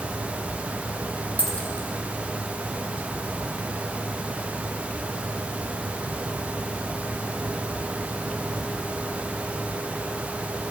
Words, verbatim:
(no speech)